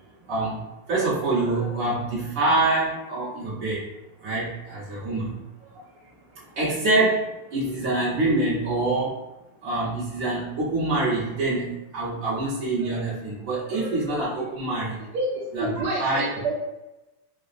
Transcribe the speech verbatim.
Um, first of all, you have defined uh, your bed, right, as a woman, except it is an agreement or um, it is an open marriage, then I, I won't say any other thing. But if it's not an open marriage, you have defined